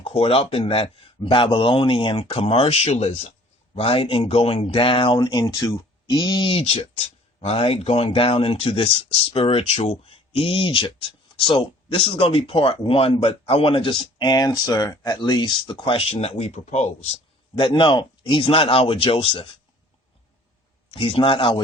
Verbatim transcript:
caught up in that Babylonian commercialism, right? And going down into Egypt, right? Going down into this spiritual Egypt. So this is going to be part one, but I want to just answer at least the question that we propose. That no, he's not our Joseph. He's not our